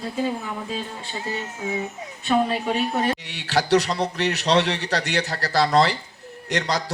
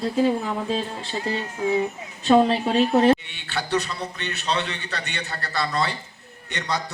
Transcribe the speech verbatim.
থাকেন এবং আমাদের সাথে সমন্বয় করেই করে এই খাদ্য সামগ্রীর সহযোগিতা দিয়ে থাকে তা নয়, এর মাধ্যমে